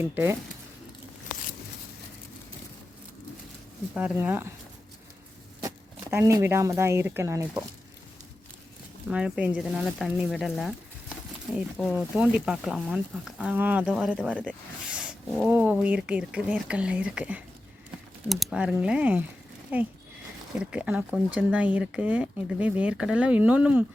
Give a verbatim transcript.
பாருங்கள், தண்ணி விடாமல் தான் இருக்குது. நான் இப்போது மழை பெஞ்சதுனால தண்ணி விடலை. இப்போது தோண்டி பார்க்கலாமான்னு பார்க்க. ஆ அது வருது வருது ஓ இருக்குது இருக்குது வேர்க்கல்ல இருக்குது பாருங்களேன். ஏய் இருக்குது, ஆனால் கொஞ்சம்தான் இருக்குது. இதுவே வேர்க்கடலை இன்னொன்று